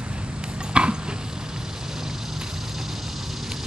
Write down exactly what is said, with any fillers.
(no speech)